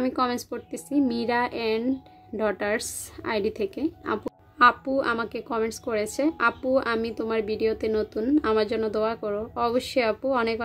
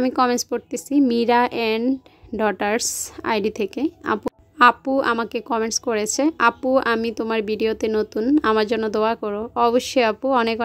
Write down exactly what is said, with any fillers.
আমি কমেন্টস পড়তেছি Meera and daughters ID থেকে। আপু আপু আমাকে কমেন্টস করেছে, আপু আমি তোমার ভিডিওতে নতুন, আমার জন্য দোয়া করো। অবশ্যই আপু, অনেক